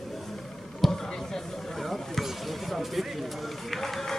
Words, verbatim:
Ja, das ist am Bett.